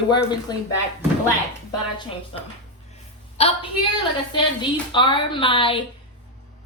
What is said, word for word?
were originally back black, but I changed them. Up here, like I said, these are my